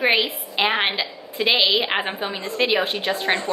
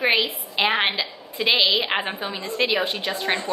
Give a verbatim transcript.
Grace, and today, as I'm filming this video, she just turned four.